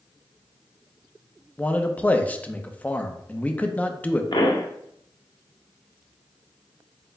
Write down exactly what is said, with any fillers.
Wanted a place to make a farm, and we could not do it.